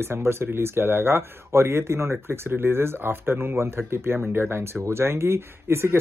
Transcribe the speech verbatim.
दिसंबर से रिलीज किया जाएगा और ये तीनों Netflix releases afternoon one thirty P M India time से हो जाएंगी। इसी के